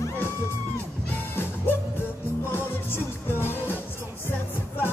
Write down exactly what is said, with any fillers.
Looking for the truth, though, it's gonna satisfy.